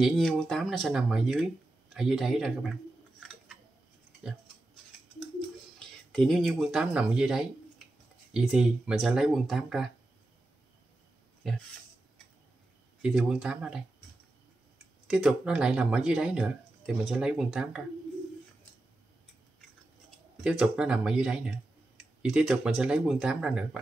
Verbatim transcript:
Dĩ nhiên con tám nó sẽ nằm ở dưới ở dưới đáy rồi các bạn. Yeah. Thì nếu như quân tám nằm ở dưới đáy, vậy thì mình sẽ lấy quân tám ra. Yeah. Vậy thì quân tám ở đây. Tiếp tục nó lại nằm ở dưới đáy nữa, thì mình sẽ lấy quân tám ra. Tiếp tục nó nằm ở dưới đáy nữa, thì tiếp tục mình sẽ lấy quân tám ra nữa các bạn.